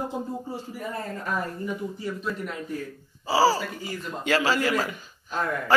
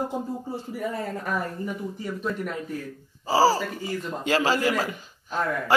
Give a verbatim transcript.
come too close to the eye and eye. You're not too tame. twenty nineteen. Oh. Just take it easy, man. Yeah, man. Yeah, man. All right.